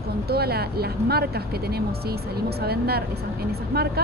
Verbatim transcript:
con todas la, las marcas que tenemos y salimos a vender esas, en esas marcas.